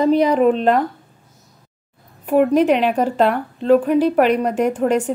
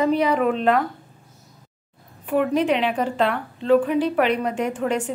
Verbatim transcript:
मी या रोलला फोडणी देण्याकरता लोखंडी पळीमध्ये थोडेसे